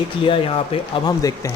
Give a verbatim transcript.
देख लिया यहाँ पे, अब हम देखते हैं